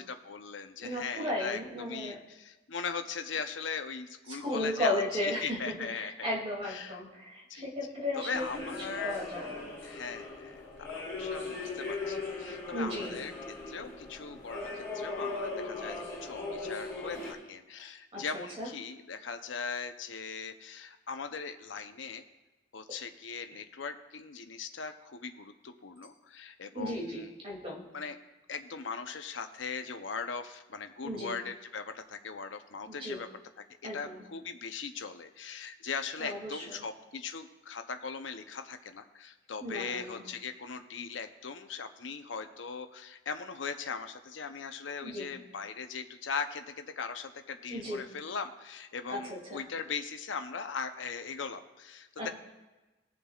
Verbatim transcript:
যেটা বললেন যে হ্যাঁ, এটা রাইট মানে একদমই মনে হচ্ছে যে আসলে ওই স্কুল স্কুল কলেজে আছি। কলেজের হ্যাঁ, হ্যাঁ, হ্যাঁ। একদম, একদম। জি, জি। সেক্ষেত্রে তবে আসলে বেশ আমার করা যায়। হ্যাঁ, হ্যাঁ, তা অবশ্যই আমি বুঝতে পারছি। তবে উম জি। আমাদের ক্ষেত্রেও কিছু কর্মক্ষেত্রেও আমাদের দেখা যায় যে কিছু অবিচার হয়ে থাকে। আচ্ছা, যেমন আচ্ছা। কি দেখা যায় যে আমাদের এ লাইনে হচ্ছে গিয়ে নেটওয়ার্কিং জিনিসটা খুবই গুরুত্বপূর্ণ এবং জি, জি, একদম। মানে একদম মানুষের সাথে যে ওয়ার্ড অফ মানে গুড জি, ওয়ার্ড এর যে ব্যাপারটা থাকে, ওয়ার্ড অফ মাউথ এর জি, যে ব্যাপারটা থাকে, এটা একদম। খুবই বেশি চলে। যে আসলে একদম অবশ্যই। সবকিছু খাতা কলমে লেখা থাকে না। তবে না, না, না। হচ্ছে গিয়ে কোন ডিল একদম সে আপনি হয়তো এমনও হয়েছে আমার সাথে যে আমি আসলে ওই জি, যে বাইরে যেয়ে একটু চা খেতে, খেতে কারো সাথে একটা ডিল জি। করে ফেললাম এবং আচ্ছা, আচ্ছা। ঐটার বেসিস এ আমরা আ এ এগোলাম। তো